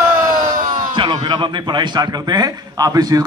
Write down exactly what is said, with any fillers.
चलो फिर अब हम पढ़ाई स्टार्ट करते हैं। आप इस चीज